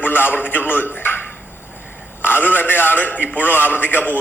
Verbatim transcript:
ആവർത്തിച്ചിട്ടുള്ളത്. അത് തന്നെയാണ് ഇപ്പോഴും ആവർത്തിക്കാൻ പോകുന്നത്.